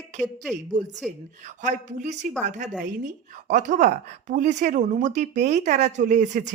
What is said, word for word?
ক্ষেত্রেই বলছেন হয় পুলিশই বাধা দেয়নি অথবা পুলিশের অনুমতি পেয়েই তারা চলে এসেছে।